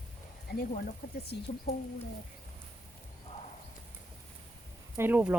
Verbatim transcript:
อันนี้หัวนกเขาจะสีชมพูเลยในรูป